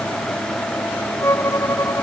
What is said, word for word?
(no speech)